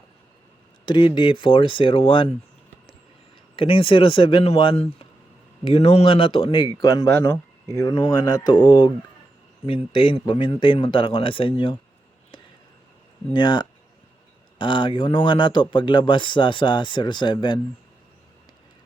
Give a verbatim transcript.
three D four zero one. Kaning zero seven one giunungan na to ni kuan ba no? Giunungan na to og maintain, pa-maintain man tara ko na sa inyo. Nya ah uh, gihunungan na to paglabas sa sa zero seven.